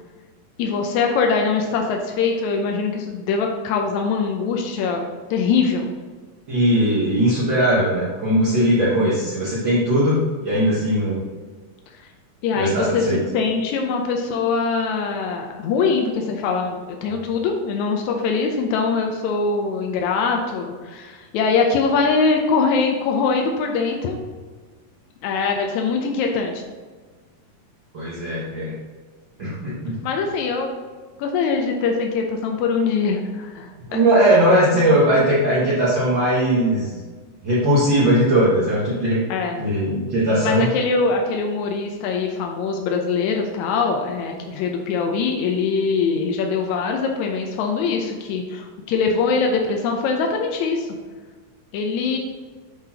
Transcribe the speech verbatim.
E você acordar e não estar satisfeito, eu imagino que isso deva causar uma angústia terrível. E insuperável, né? Como você lida com isso? Se você tem tudo e ainda assim não, E não aí está você se satisfeito. sente uma pessoa ruim, porque você fala, eu tenho tudo, eu não estou feliz, então eu sou ingrato. E aí aquilo vai correndo, corroendo por dentro. É, deve ser muito inquietante. Pois é, é. Mas assim, eu gostaria de ter essa inquietação por um dia. Não é, não é assim a inque- a inquietação mais repulsiva de todas. É um tipo de, É. de Mas inquietação. aquele, aquele humorista aí famoso brasileiro e tal, é, que veio do Piauí, ele já deu vários depoimentos falando isso, que o que levou ele à depressão foi exatamente isso. Ele